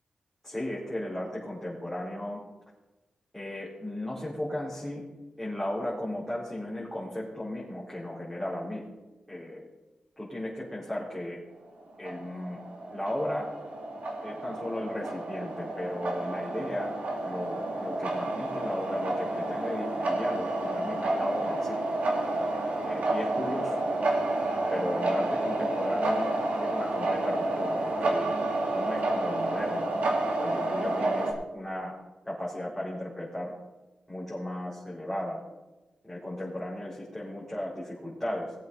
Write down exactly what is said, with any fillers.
Sí, es que el arte contemporáneo eh, no se enfoca en sí en la obra como tal, sino en el concepto mismo que nos genera la misma. Eh, tú tienes que pensar que en la obra es tan solo el recipiente, pero la idea, lo, lo que transmite la obra, lo que pretende el diálogo, la misma la obra en sí. Eh, y es curioso, pero el arte contemporáneo es una completa ruptura, porque no es como el moderno, donde tú ya tienes una capacidad para interpretar mucho más elevada. En el contemporáneo existen muchas dificultades